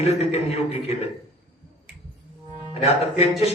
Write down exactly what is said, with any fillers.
ते त्यांनी योग्य केलंय आणि आता त्यांच्या